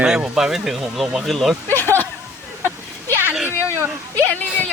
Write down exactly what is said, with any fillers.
ไม่ผมไปไม่ถึงผมลงมาขึ้นรถพี่อ่านรีวิวอยู่พี่เห็นรีวิว